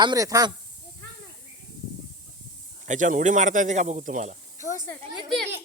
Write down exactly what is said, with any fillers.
थांब रे थांब. ह्याच्यावर उडी मारता येते का बघू तुम्हाला? हो सर.